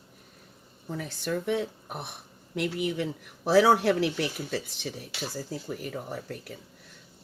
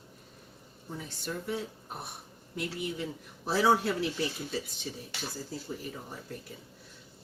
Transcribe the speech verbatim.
when I serve it, oh, maybe even, well, I don't have any bacon bits today because I think we ate all our bacon.